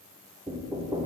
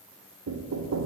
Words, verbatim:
(no speech)